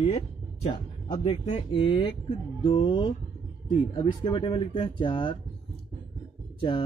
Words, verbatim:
ये चार। अब देखते हैं एक दो तीन, अब इसके बटे में लिखते हैं चार चार